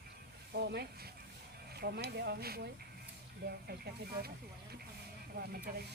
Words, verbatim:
พอไหมพอไหมเดี๋ยวเอาให้บ๊วยเดี๋ยวใส่แคปให้บ๊วยว่ามันจะได้